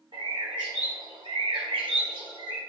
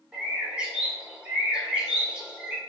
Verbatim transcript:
(no speech)